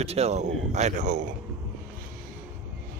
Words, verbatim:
Pocatello, Idaho.